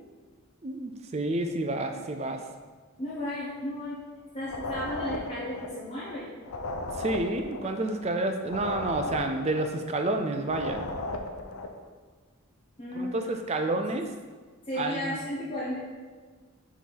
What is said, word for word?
Sí, sí vas, sí vas. Muy guay, muy guay. ¿Estás escuchando la escalera que se mueve? Sí, ¿cuántas escaleras? No, no, o sea, de los escalones, vaya. ¿Cuántos Mm, escalones sería hay? ciento cuarenta.